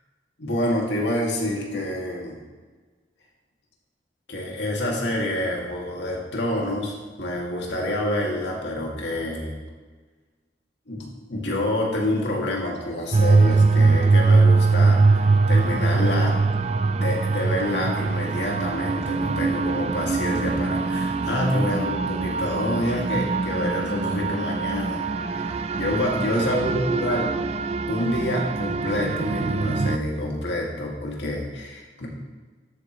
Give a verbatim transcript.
Bueno, te iba a decir que, que esa serie, Juego de Tronos, me gustaría verla, pero que yo tengo un problema con las series, que, que me gusta terminarla de, de verla inmediatamente. No tengo paciencia para, ah, que voy a ver un poquito hoy, que, que veré otro poquito mañana. Yo, va- yo salgo a jugar un día completo, una serie completo, porque